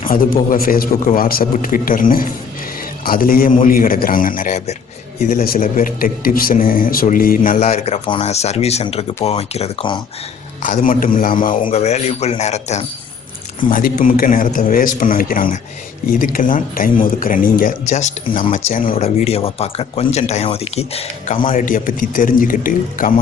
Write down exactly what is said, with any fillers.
அது போக Facebook, WhatsApp, ட்விட்டர்னு அதுலேயே மூழ்கி கிடக்குறாங்க நிறையா பேர். இதில் சில பேர் டெக் டிப்ஸ்ன்னு சொல்லி நல்லா இருக்கிற ஃபோனை சர்வீஸ் சென்டருக்கு போக வைக்கிறதுக்கும், அது மட்டும் இல்லாமல் உங்கள் வேல்யூபிள் நேரத்தை, மதிப்புமிக்க நேரத்தை வேஸ்ட் பண்ண வைக்கிறாங்க. இதுக்கெல்லாம் டைம் ஒதுக்குற நீங்கள் ஜஸ்ட் நம்ம சேனலோட வீடியோவை பார்க்க கொஞ்சம் டைம் ஒதுக்கி கமாடிட்டியை பற்றி தெரிஞ்சுக்கிட்டு கமா